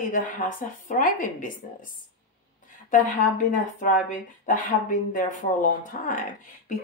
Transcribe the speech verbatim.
that has a thriving business, that have been a thriving, that have been there for a long time.